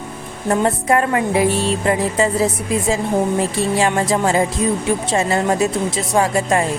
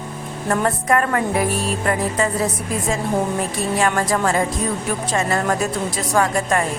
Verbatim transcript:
नमस्कार मंडळी, प्रणिताज recipes and home making या माझ्या मराठी यूट्यूब चॅनलमध्ये तुमचे स्वागत आहे.